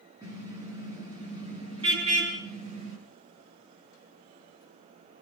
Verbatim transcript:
(no speech)